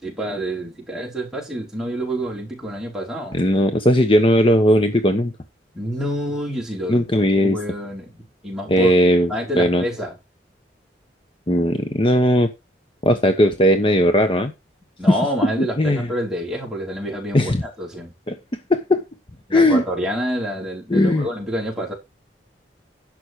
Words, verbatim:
Sí, padre, sí, cara, esto es fácil. Usted no vio los Juegos Olímpicos el año pasado. No, o sea, si yo no veo los Juegos Olímpicos nunca. No, yo sí lo vi, Nunca me vi esto. weón. Y más por, Eh, más de la bueno, pesa. mm, no. O sea que usted es medio raro, ¿ah? No, más el de las pesas, pero el de vieja, porque salen viejas bien buenas, socio. La ecuatoriana de, la, del- de, los Juegos Olímpicos del año pasado.